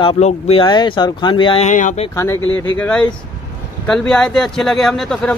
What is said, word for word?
आप लोग भी आए, शाहरुख खान भी आए हैं यहाँ पे खाने के लिए, ठीक है गाइस। कल भी आए थे, अच्छे लगे हमने, तो फिर हम